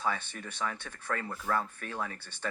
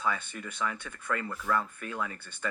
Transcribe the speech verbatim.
entire pseudoscientific framework around feline existentialism